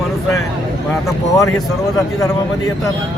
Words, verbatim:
माणूस आहे. पण आता पवार हे सर्व जाती धर्मामध्ये येतात.